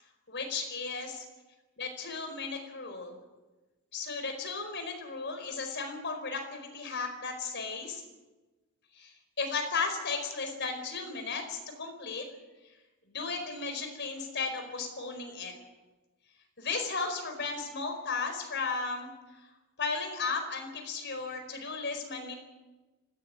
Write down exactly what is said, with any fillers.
which is the two minute rule. So, the two minute rule is a simple productivity hack that says if a task takes less than two minutes to complete, do it immediately instead of postponing it. This helps prevent small tasks from piling up and keeps your to do list